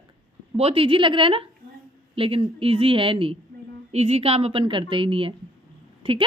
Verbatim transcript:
बहुत इजी लग रहा है ना, लेकिन इजी है नहीं, इजी काम अपन करते ही नहीं है। ठीक है।